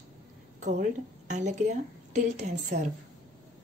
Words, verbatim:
called Allegra Tilt and Serve.